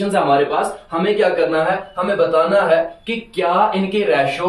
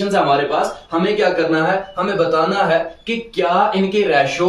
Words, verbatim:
हमारे पास, हमें क्या करना है, हमें बताना है कि क्या इनके रेशो